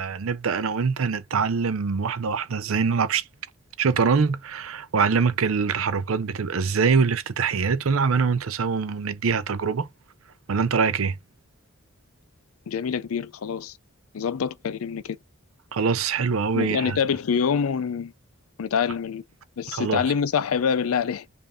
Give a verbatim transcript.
نبدأ أنا وأنت نتعلم واحدة واحدة إزاي نلعب ش- شطرنج، وأعلمك التحركات بتبقى إزاي والافتتاحيات، ونلعب أنا وأنت سوا ونديها تجربة. ولا أنت رأيك إيه؟ جميلة كبير، خلاص نظبط وكلمني كده. خلاص، حلو أوي. ممكن نتقابل في يوم ون... ونتعلم ال... بس خلاص، تعلمني صح بقى بالله عليك.